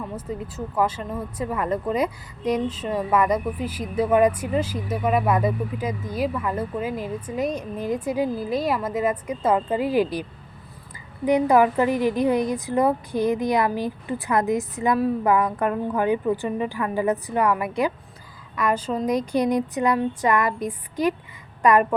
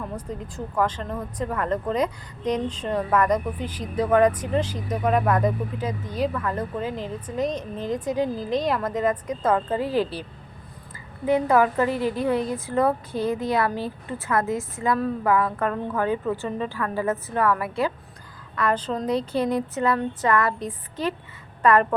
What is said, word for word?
সমস্ত কিছু কষানো হচ্ছে ভালো করে। দেন বাঁধাকপি সিদ্ধ করা ছিল, সিদ্ধ করা বাঁধাকপিটা দিয়ে ভালো করে নেড়ে চেড়েই নেড়ে চেড়ে নিলেই আমাদের আজকে তরকারি রেডি। দেন তরকারি রেডি হয়ে গেছিলো। খেয়ে দিয়ে আমি একটু ছাদে এসেছিলাম বা কারণ ঘরে প্রচণ্ড ঠান্ডা লাগছিলো আমাকে, আর সন্ধ্যেয় খেয়ে নিচ্ছিলাম চা বিস্কিট। তারপর